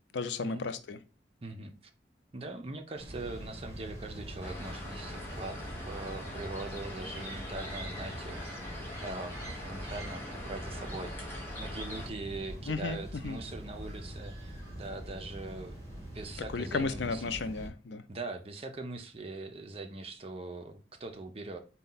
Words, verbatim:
Даже самые простые. Мгм. Да, мне кажется, на самом деле каждый человек может внести вклад в природу, даже элементарно, знаете, а, элементарно убрать за собой. Многие люди Мгм, кидают мгм. мусор на улице, да, даже без Такое всякой задней легкомысленное мысли. отношение, да. Да, без всякой мысли задней, что кто-то уберет.